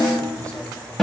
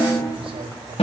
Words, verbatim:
(no speech)